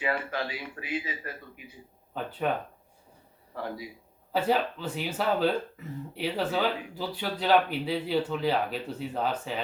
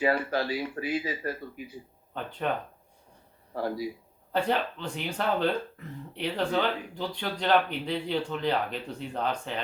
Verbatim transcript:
ਜੰਗ ਤਾਲੀਮ ਫਰੀ ਦੇ ਇੱਥੇ ਤੁਰਕੀ 'ਚ। ਅੱਛਾ ਹਾਂਜੀ। ਅੱਛਾ ਵਸੀਮ ਸਾਹਿਬ ਇਹ ਦੱਸੋ ਦੁੱਧ ਸ਼ੁੱਧ ਜਿਹੜਾ ਪੀਂਦੇ ਜੀ ਉੱਥੋਂ ਲਿਆ ਕੇ ਤੁਸੀਂ ਜ਼ਾਹਰ ਸੈਰ